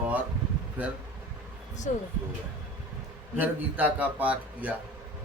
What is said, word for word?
और फिर सो गए। फिर गीता का पाठ किया।